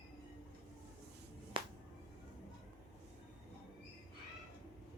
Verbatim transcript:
(no speech)